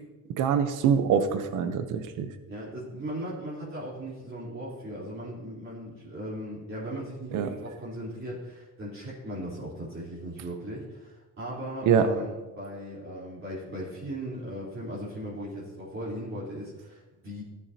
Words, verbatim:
gar nicht so aufgefallen tatsächlich. Ja, das man man man hat da auch nicht so 'n Ohr für. Also, man man ähm, ja, wenn man sich nicht Ja. wirklich drauf konzentriert, dann checkt man das auch tatsächlich nicht wirklich. Aber, Ja. ähm, bei ähm, bei bei vielen, äh, Filmen also Filme, wo ich jetzt drauf woll hin wollte, ist, wie